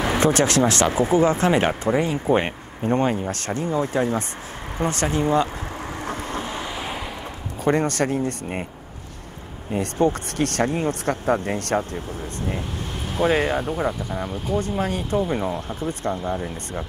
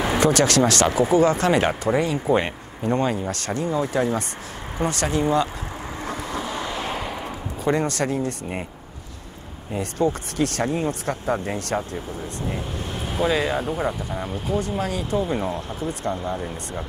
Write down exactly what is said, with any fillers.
到着しました。ここが亀田トレイン公園。目の前には車輪が置いてあります。この車輪はこれの車輪ですね。スポーク付き車輪を使った電車ということですね。これはどこだったかな、向島に東武の博物館があるんですが、